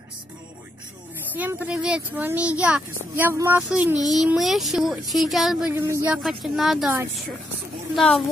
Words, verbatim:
Всем привет, с вами я. Я в машине, и мы сейчас будем ехать на дачу. Да,